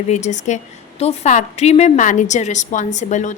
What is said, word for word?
Wages के, तो factory में मैनेजर रिस्पॉन्सिबल होता है।